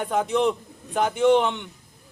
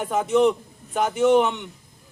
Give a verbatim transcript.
साथियों साथियों हम